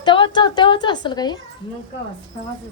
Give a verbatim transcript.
तेव्हाच तेव्हाच असेल काही